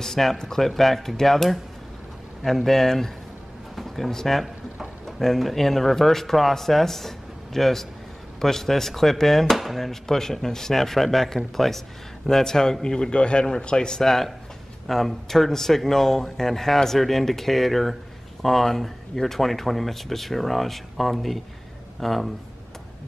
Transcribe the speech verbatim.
Snap the clip back together, and then going to snap. Then in the reverse process, just push this clip in, and then just push it, and it snaps right back into place. And that's how you would go ahead and replace that um, turn signal and hazard indicator on your twenty twenty Mitsubishi Mirage on the um,